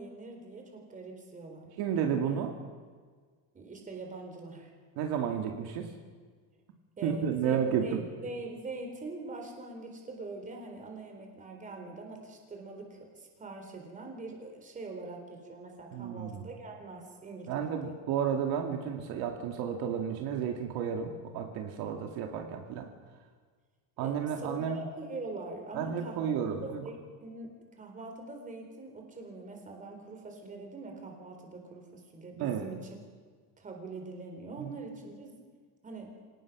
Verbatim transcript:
yenir diye çok garipsiyorlar. Kim dedi bunu? İşte yabancılar. Ne zaman yiyecekmişiz? Ee, Merak ettim. Zeytin, zeytin başlangıçta böyle hani ana yemekler gelmeden atıştırmalık sipariş edilen bir şey olarak geçiyor. Mesela Hmm. kahvaltıda gelmez Ben de İngiltere'de. bu arada ben bütün sa- yaptığım salataların içine zeytin koyarım. O Akdeniz salatası yaparken filan. E, Annemle salatalara annem koyuyorlar ben ama hep kahvaltıda koyuyorum. zeytin, kahvaltıda zeytin oturmuyor. Mesela ben kuru fasulye dedim ya, kahvaltıda kuru fasulye bizim Evet. için kabul edilemiyor. Onlar için biz hani